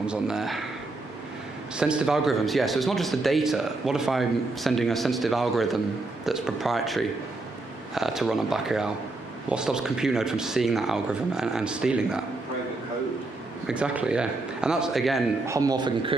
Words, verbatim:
on there. Sensitive algorithms, yeah, so it's not just the data. What if I'm sending a sensitive algorithm that's proprietary uh, to run on Bacalhau? What stops Compute Node from seeing that algorithm and, and stealing that? Private code. Exactly, yeah. And that's, again, homomorphic encryption.